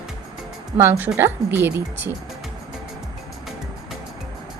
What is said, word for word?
মাংসটা দিয়ে দিচ্ছি।